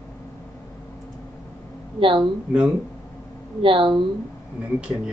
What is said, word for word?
能能能能填鸭。